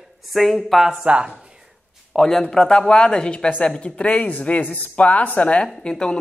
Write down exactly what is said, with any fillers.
sem passar. Olhando para a tabuada, a gente percebe que três vezes passa, né? Então,